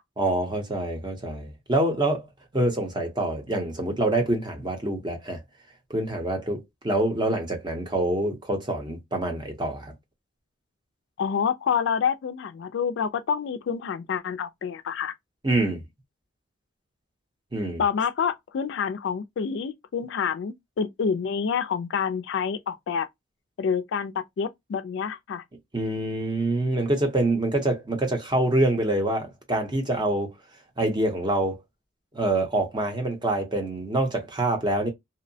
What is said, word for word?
อ๋อเข้าใจเข้าใจแล้วแล้วเออสงสัยต่ออย่างสมมุติเราได้พื้นฐานวาดรูปแล้วอะพื้นฐานวาดรูปแล้วแล้วหลังจากนั้นเขาเขาสอนประมาณไหนต่อครับอ๋อพอเราได้พื้นฐานวาดรูปเราก็ต้องมีพื้นฐานการออกแบบอะค่ะอืมอืมต่อมาก็พื้นฐานของสีพื้นฐานอื่นๆในแง่ของการใช้ออกแบบหรือการตัดเย็บแบบเนี้ยค่ะอืมมันก็จะเป็นมันก็จะมันก็จะเข้าเรื่องไปเลยว่าการที่จะเอาไอเดียของเราเอ่อออกมาให้มันกลายเป็นนอกจากภาพแล้วเนี่ย